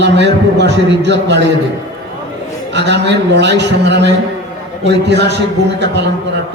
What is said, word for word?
মেহেরপুরবাসীর ইজ্জত বাড়িয়ে দিন। আগামীর লড়াই সংগ্রামে ঐতিহাসিক ভূমিকা পালন করার